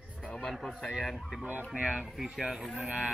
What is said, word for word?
Kauban po sa iyang tibuok niyang official o mga